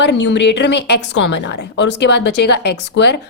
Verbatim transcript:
और न्यूमरेटर में x common आ रहा है और उसके बाद बचेगा एक्स स्क्वायर